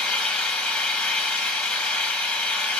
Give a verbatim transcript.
(no speech)